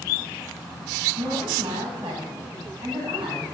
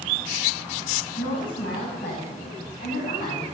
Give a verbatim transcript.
Small smile, but under eyes.